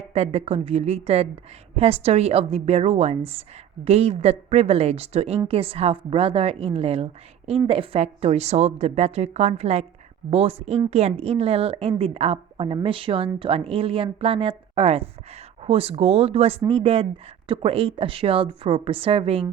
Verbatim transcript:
The convoluted history of Nibiruans gave that privilege to Inki's half-brother Enlil in the effect to resolve the better conflict. Both Inki and Enlil ended up on a mission to an alien planet Earth, whose gold was needed to create a shield for preserving